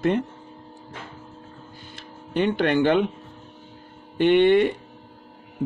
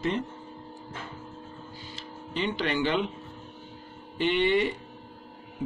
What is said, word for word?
in triangle A